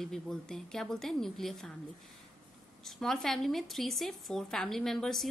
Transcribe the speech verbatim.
भी बोलते हैं। क्या बोलते हैं? Nuclear family. स्मॉल फैमिली में थ्री से फोर फैमिली मेंबर्स ही